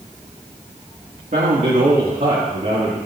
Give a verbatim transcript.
found an old hut without a